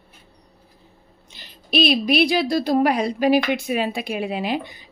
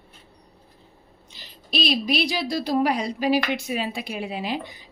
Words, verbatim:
ಈ ಬೀಜದ್ದು ತುಂಬ health benefits ಇದೆ ಅಂತ ಕೇಳಿದ್ದೇನೆ.